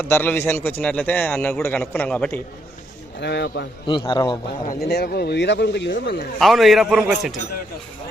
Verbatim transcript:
ధరల విషయానికి వచ్చినట్లయితే అన్న కూడా కనుక్కున్నాం కాబట్టి అవును ఈరాపురంకి వచ్చింది